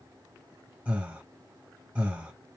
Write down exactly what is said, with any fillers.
uh, uh,